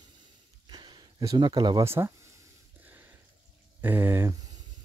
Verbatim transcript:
Es una calabaza. Eh,